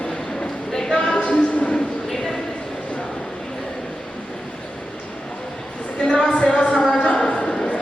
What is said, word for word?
సికింద్రాబాద్ సేవా సమాజం